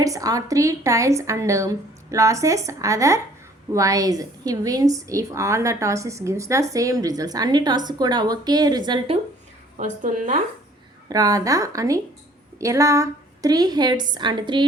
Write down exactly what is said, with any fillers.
are three tiles and um, losses otherwise. He wins if all the tosses gives the same results. అన్ని toss కూడా ఒకే result వస్తుందా రాదా అని ఎలా three heads and three